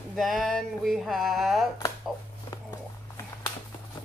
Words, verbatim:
Then we have, oh,